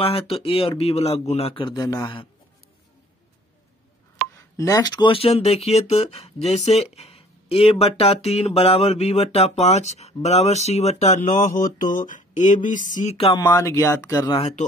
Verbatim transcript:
है तो ए और बी वाला गुना कर देना है। नेक्स्ट क्वेश्चन देखिए, तो जैसे ए बट्टा तीन बराबर बी बट्टा पांच बराबर सी बट्टा नौ हो तो ए बी सी का मान ज्ञात करना है। तो